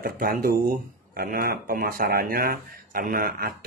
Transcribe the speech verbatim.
terbantu karena pemasarannya, karena ada